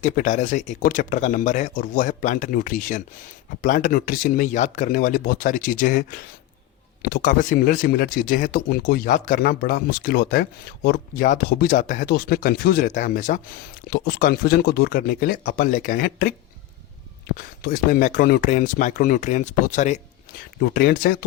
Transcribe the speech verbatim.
के पिटारा से एक और चैप्टर का नंबर है और वो है प्लांट न्यूट्रिशन। प्लांट न्यूट्रिशन में याद करने वाली बहुत सारी चीज़ें हैं, तो काफ़ी सिमिलर सिमिलर चीज़ें हैं, तो उनको याद करना बड़ा मुश्किल होता है और याद हो भी जाता है तो उसमें कंफ्यूज रहता है हमेशा। तो उस कन्फ्यूजन को दूर करने के लिए अपन लेके आए हैं ट्रिक। तो इसमें मैक्रोन्यूट्रिएंट्स, माइक्रोन्यूट्रिएंट्स, बहुत सारे न्यूट्रिएंट्स हैं। तो